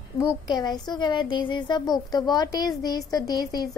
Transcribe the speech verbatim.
Book કહેવાય. શું કહેવાય? This is a book. તો વોટ ઇઝ ધીસ? તો ધીસ ઇઝ